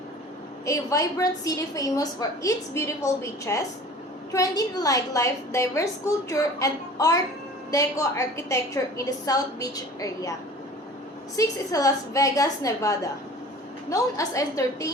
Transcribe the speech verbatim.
A vibrant city famous for its beautiful beaches, trendy nightlife, diverse culture, and Art Deco architecture in the South Beach area. Six is Las Vegas, Nevada. Known as entertainment